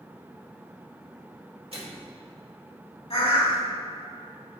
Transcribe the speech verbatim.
(no speech)